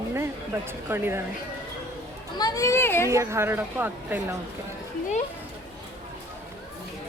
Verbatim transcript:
ಸುಮ್ಮನೆ ಬಚ್ಚಿಟ್ಕೊಂಡಿದ್ದಾನೆ. ಫ್ರೀಯಾಗಿ ಹಾರಾಡೋಕ್ಕೂ ಆಗ್ತಾ ಇಲ್ಲ ಅವಕ್ಕೆ.